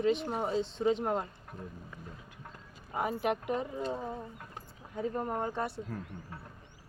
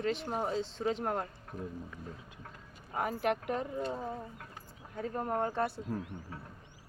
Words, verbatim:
सुरेश मावळ सूरज मावळ आणि ट्रॅक्टर हरिभाऊ मावळ का असं